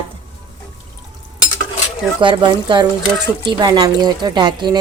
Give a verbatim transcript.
Cooker બંધ કરું. જો છુટ્ટી બનાવી હોય તો ઢાંકીને